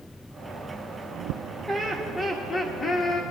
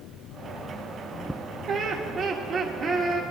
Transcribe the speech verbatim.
(no speech)